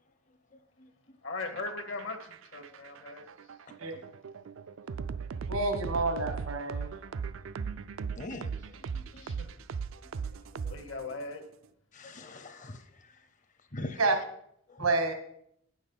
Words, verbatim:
All right, Herbert got my two touchdown passes. Hey. Me and Jamal got framed. Damn. Well, he got lag. He got lag.